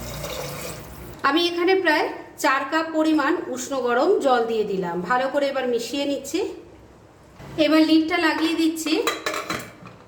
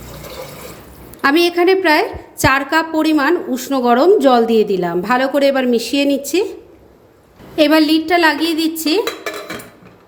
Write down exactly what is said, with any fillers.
আমি এখানে প্রায় চার কাপ পরিমাণ উষ্ণ গরম জল দিয়ে দিলাম। ভালো করে এবার মিশিয়ে নিচ্ছি। এবার লিডটা লাগিয়ে দিচ্ছি।